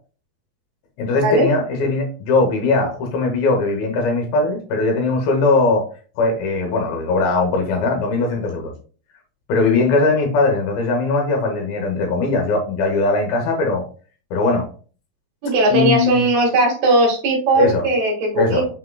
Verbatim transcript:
Entonces ¿Vale? tenía ese dinero, yo vivía, justo me pilló que vivía en casa de mis padres, pero ya tenía un sueldo, joder, eh, bueno, lo que cobra un policía nacional, dos mil doscientos euros. Pero vivía en casa de mis padres, entonces a mí no me hacía falta el dinero, entre comillas. Yo, yo ayudaba en casa, pero, pero bueno. Que no tenías Y unos gastos fijos eso, que, que cubrir. eso.